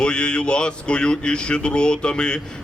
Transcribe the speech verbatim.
Твоєю ласкою і щедротами